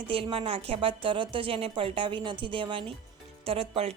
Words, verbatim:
તેલમાં નાખ્યા બાદ તરત જ એને પલટાવી નથી દેવાની, તરત પલટ